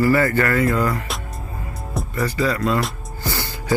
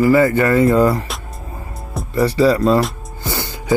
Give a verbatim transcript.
In that gang, uh, that's that, man.